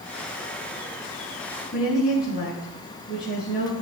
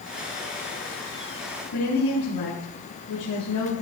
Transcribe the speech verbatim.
But in the intellect, which has no